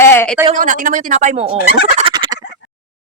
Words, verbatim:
Eh, ito yung una. Tingnan mo yung tinapay mo. Oh.